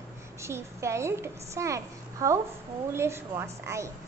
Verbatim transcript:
She felt sad. How foolish was I!